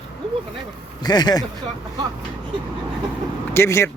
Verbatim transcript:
เก็บเห็ด